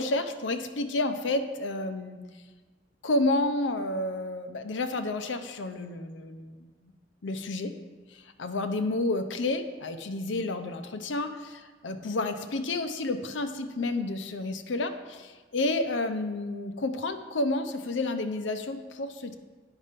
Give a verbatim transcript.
Recherches pour expliquer en fait, hem, comment, heu, bah, déjà faire des recherches sur le le le le sujet, avoir des mots, heu, clés à utiliser lors de l'entretien, heu, pouvoir expliquer aussi le principe même de ce risque-là et hem, comprendre comment se faisait l'indemnisation pour ce